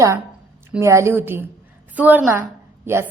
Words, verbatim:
मिळाली होती. सुवर्णा या